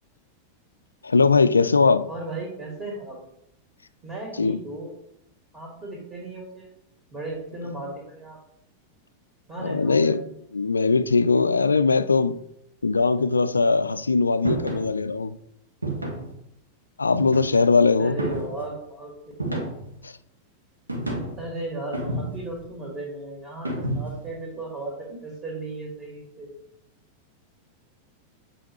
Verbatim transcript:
Hello भाई, कैसे हो आप? और भाई कैसे हैं आप। मैं जी। ठीक हूँ। आप तो दिखते नहीं है मुझे। बड़े दिनों बाद दिख रहे हैं आप। कहाँ हाँ, रहते हो नहीं। वैसे। मैं भी ठीक हूँ। अरे मैं तो गांव की थोड़ा सा हसीन वादियों का मजा ले रहा हूँ। आप लोग तो शहर वाले हो। अरे बहुत बहुत सही। अरे यार आप ही लोग तो मजे में हैं। यहाँ तो सांस लेने को हवा तक मैसर नहीं है सही से।